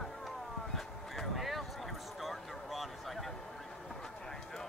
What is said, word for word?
He was starting to run as I hit.